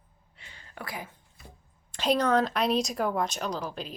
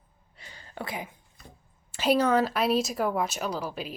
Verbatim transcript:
Okay. Hang on, I need to go watch a little video.